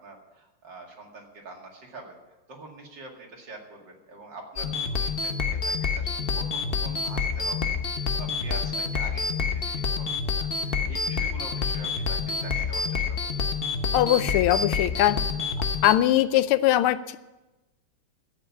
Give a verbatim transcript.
আপনার আ সন্তানকে রান্না শেখাবেন, তখন নিশ্চয়ই আপনি এটা শেয়ার করবেন এবং আপনার যদি কোনো ইচ্ছা থেকে থাকে যে আসলে কতক্ষণ ভাজতে হবে বা পেঁয়াজটা কি আগে থেকে ভেজে নিতে হবে কিনা, এই বিষয়গুলো নিশ্চয়ই আপনি তাকে জানিয়ে দেওয়ার চেষ্টা করবেন। অবশ্যই, অবশ্যই। কারণ আমি চেষ্টা করি আমার